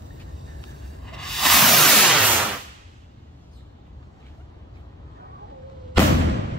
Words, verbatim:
(no speech)